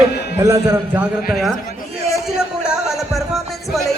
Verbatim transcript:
వెళ్ళాలి సార్ జాగ్రత్తగా. ఈ ఏజ్ లో కూడా వాళ్ళ పర్ఫార్మెన్స్ వాళ్ళ